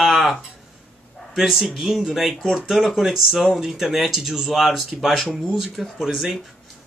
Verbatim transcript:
está perseguindo, né, e cortando a conexão de internet de usuários que baixam música, por exemplo.